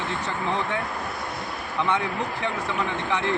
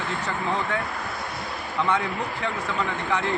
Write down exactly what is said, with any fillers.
अधीक्षक महोदय, हमारे मुख्य अग्निशमन अधिकारी